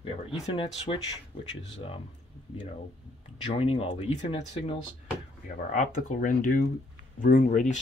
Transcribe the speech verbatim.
We have our Ethernet switch, which is, um, you know, joining all the Ethernet signals. We have our optical Rendu Roon ready